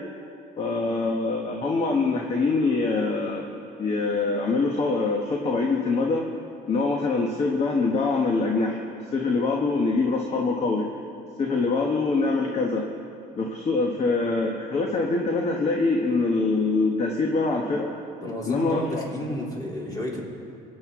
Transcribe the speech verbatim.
فهم محتاجين ي- يعملوا ص- خطة بعيدة المدى، إن هو مثلا الصيف ده ندعم الأجنحة، الصيف اللي بعده نجيب رأس حربة قوي، الصيف اللي بعده نعمل كذا. بخصو- في خلال سنتين ثلاثة هتلاقي إن التأثير بقى على الفرقة. كانوا اظن إنما دول داخلين في جويكا.